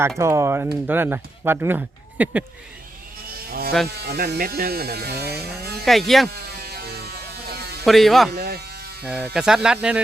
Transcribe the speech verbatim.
ปากท่ออันตัวนั้นน่ะวัดตรงนั้นเบิ่งอันนั้นเม็ดนึงอันนั้นใกล้เคียงพอดีป่ะเออกระซัดรัดแน่